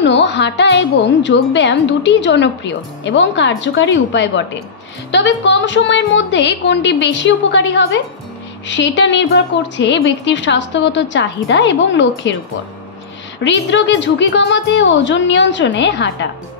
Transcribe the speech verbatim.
হাঁটা এবং যোগব্যায়াম দুটি জনপ্রিয় এবং কার্যকারী উপায় বটে, তবে কম সময়ের মধ্যে কোনটি বেশি উপকারী হবে সেটা নির্ভর করছে ব্যক্তির স্বাস্থ্যগত চাহিদা এবং লক্ষ্যের উপর। হৃদরোগের ঝুঁকি কমাতে ও ওজন নিয়ন্ত্রণে হাঁটা।